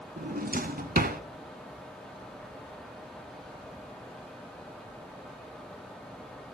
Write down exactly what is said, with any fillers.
(no speech)